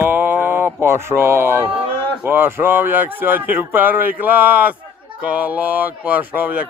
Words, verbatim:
О, пішов. Пішов, як сьогодні в перший клас. Колок пішов, як